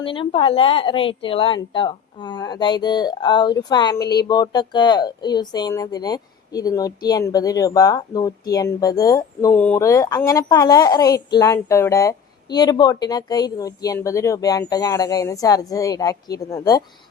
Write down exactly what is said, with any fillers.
ഒന്നിനും പല റേറ്റുകളാണ് കേട്ടോ. അതായത് ആ ഒരു ഫാമിലി ബോട്ടൊക്കെ യൂസ് ചെയ്യുന്നതിന് ഇരുന്നൂറ്റി എൺപത് രൂപ, നൂറ്റി എൺപത്, നൂറ് അങ്ങനെ പല റേറ്റിലാണ് കേട്ടോ. ഇവിടെ ഈ ഒരു ബോട്ടിനൊക്കെ ഇരുന്നൂറ്റി എൺപത് രൂപയാണ് കേട്ടോ ഞങ്ങളുടെ കയ്യിൽ നിന്ന് ചാർജ് ഈടാക്കിയിരുന്നത്.